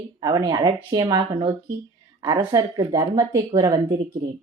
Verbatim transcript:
அவனை அலட்சியமாக நோக்கி, அரசருக்கு தர்மத்தை கூற வந்திருக்கிறேன்.